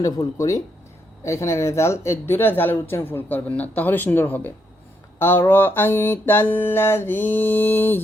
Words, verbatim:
ভুল করি, এখানে জাল, এই দুইটা জালের উচ্চারণ ভুল করবেন না, তাহলে সুন্দর হবে। আর